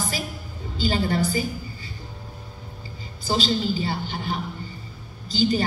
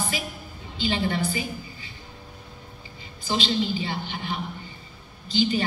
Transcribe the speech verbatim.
ඊළඟ දවසේ social media හරහා ගීතය